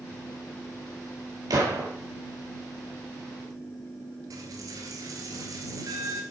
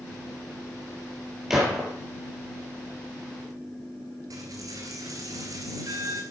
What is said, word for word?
(no speech)